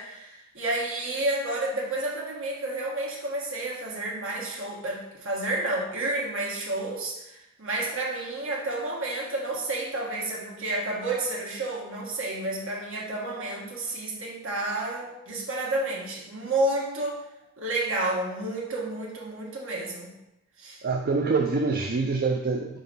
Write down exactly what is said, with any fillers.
E aí, agora, depois da pandemia, que eu realmente comecei a fazer mais shows, fazer não, ir em mais shows, mas pra mim, até o momento, eu não sei, talvez se é porque acabou de ser o show, não sei, mas pra mim, até o momento, o System tá disparadamente muito legal, muito, muito, muito mesmo. Ah, pelo que eu vi nos vídeos, deve ter